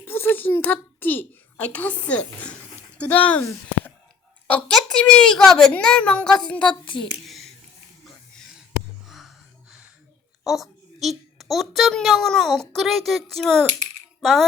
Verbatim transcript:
부서진 타티, 아니 타스. 그 다음 어깨티비가 맨날 망가진 타티. 어, 이 오 점 영으로 업그레이드 했지만 마